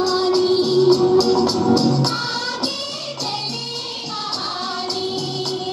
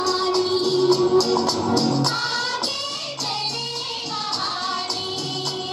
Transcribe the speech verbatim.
(no speech)